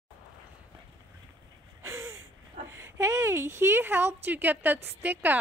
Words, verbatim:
Hey, he helped you get that stick out.